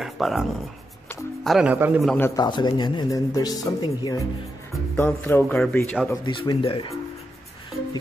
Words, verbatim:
parang, I don't know, parang di mo na ako natao sa ganyan. And then there's something here. Don't throw garbage out of this window.